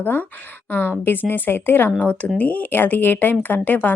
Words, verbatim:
గా ఆహ్, బిజినెస్ అయితే రన్ అవుతుంది. అది ఏ టైంకంటే వన్